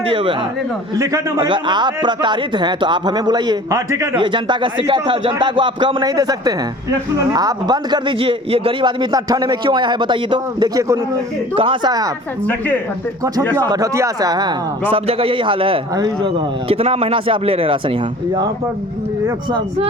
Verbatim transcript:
दिए हुए हैं, लिखित। अगर आप प्रताड़ित हैं तो आप हमें बुलाइए। हाँ ठीक है, ये जनता का शिकायत है, जनता को आप कम नहीं दे सकते हैं, आप बंद कर दीजिए। ये गरीब आदमी इतना ठंड में क्यों आया है बताइए तो। देखिए कौन कहाँ से आए आप? कठौतिया से आए हैं। सब जगह यही हाल है। कितना महीना से आप ले रहे हैं राशन यहाँ? यहाँ पर एक साल